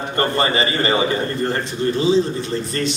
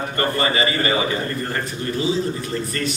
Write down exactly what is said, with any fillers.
Go find that email again. Maybe you'll have to do it a little bit like this.